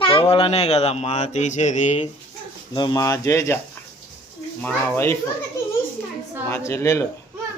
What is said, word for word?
పోవాలనే కదమ్మా తీసేది. నువ్వు మా జేజ, మా వైఫ్, మా చెల్లెలు.